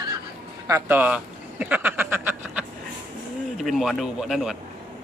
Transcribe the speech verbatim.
ภาพต่อจะเป็นหมอดูบ่หน้าหนวด